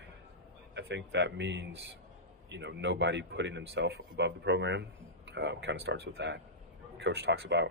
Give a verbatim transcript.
I think that means, you know, nobody putting themselves above the program. Uh, kind of starts with that. Coach talks about